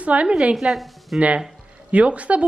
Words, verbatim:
slime renkler... Ne? Yoksa bu